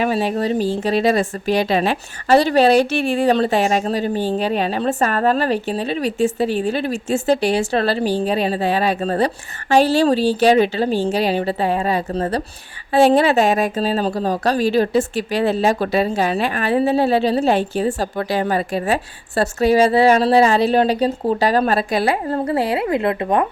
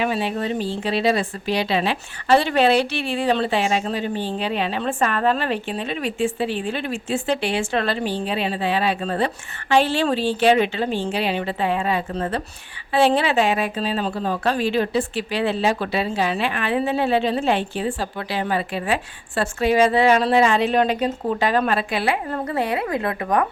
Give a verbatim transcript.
വന്നേക്കുന്ന ഒരു മീൻകറിയുടെ റെസിപ്പി ആയിട്ടാണ്. അതൊരു വെറൈറ്റി രീതിയിൽ നമ്മൾ തയ്യാറാക്കുന്ന ഒരു മീൻകറിയാണ്. നമ്മൾ സാധാരണ വെക്കുന്നതിൽ ഒരു വ്യത്യസ്ത രീതിയിൽ ഒരു വ്യത്യസ്ത ടേസ്റ്റുള്ളൊരു മീൻകറിയാണ് തയ്യാറാക്കുന്നത്. അയിലയും മുരിങ്ങയ്ക്കായും ഇട്ടുള്ള മീൻകറിയാണ് ഇവിടെ തയ്യാറാക്കുന്നത്. അതെങ്ങനെ തയ്യാറാക്കുന്നത് നമുക്ക് നോക്കാം. വീഡിയോ ഒട്ട് സ്കിപ്പ് ചെയ്ത് എല്ലാ കൂട്ടുകാരും കാണണേ. ആദ്യം തന്നെ എല്ലാവരും ഒന്ന് ലൈക്ക് ചെയ്ത് സപ്പോർട്ട് ചെയ്യാൻ മറക്കരുത്. സബ്സ്ക്രൈബ് ചെയ്ത് കാണുന്നവർ ആരെങ്കിലും ഉണ്ടെങ്കിൽ ഒന്ന് കൂട്ടാക്കാൻ മറക്കല്ലേ. നമുക്ക് നേരെ വീട്ടിലോട്ട് പോകാം.